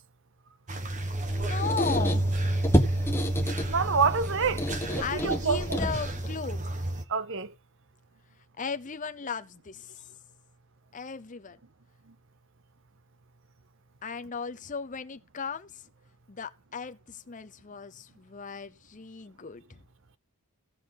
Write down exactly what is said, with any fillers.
No, Then what is it? I will give the clue. Okay. Everyone loves this. Everyone. And also, when it comes, the earth smells was very good.